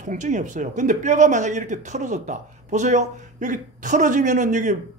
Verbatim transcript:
통증이 없어요. 근데 뼈가 만약에 이렇게 털어졌다. 보세요. 여기 털어지면은 여기